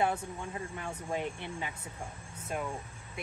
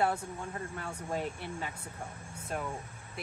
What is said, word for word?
two thousand one hundred miles away in Mexico. So